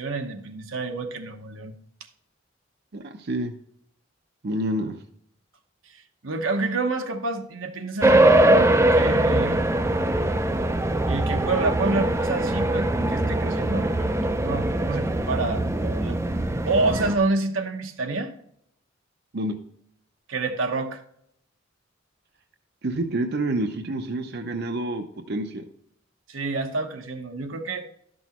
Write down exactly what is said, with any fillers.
Iban a independizar igual que Nuevo León. Ah, sí, mañana. Aunque, aunque creo más capaz independizar que, que, que Puebla, Puebla, o sea, sí, que esté creciendo, pero no, no se compara. Oh, ¿sabes a dónde sí también visitaría? ¿Dónde? Querétaro. Creo que Querétaro en los últimos años se ha ganado potencia. Sí, ha estado creciendo. Yo creo que